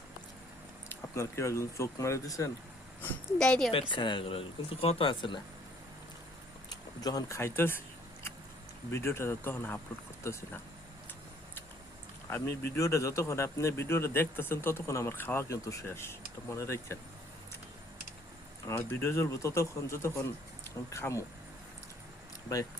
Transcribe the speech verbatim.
আপনার কেউ একজন চোখ মারে দিয়েছেন, পেট খারাপ করে, কিন্তু কথা আছে না, যখন খাইতেছি ভিডিওটা তখন আপলোড করতেছি না। আমি ভিডিওটা যতক্ষণ আপনি ভিডিওটা দেখতেছেন ততক্ষণ আমার খাওয়া কিন্তু শেষ, এটা মনে রাখেন। আমার ভিডিও চলবো ততক্ষণ যতক্ষণ খামো। বাই।